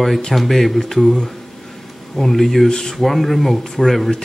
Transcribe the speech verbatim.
I can be able to only use one remote for everything.